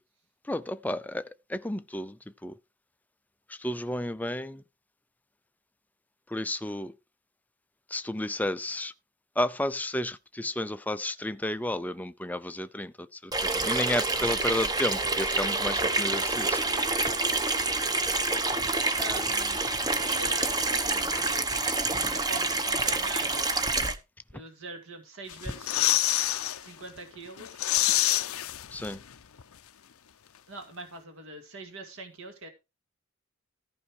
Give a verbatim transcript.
Pronto, opa, é, é como tudo, tipo, estudos vão e bem, por isso, se tu me dissesses, ah, fazes seis repetições ou fazes trinta é igual, eu não me punha a fazer trinta, de certeza. E nem é pela perda de tempo, ia ficar muito mais tempo no exercício. Eu dizer, por exemplo, seis vezes cinquenta quilos. Sim. Não, é mais fácil fazer seis vezes cem quilos, que é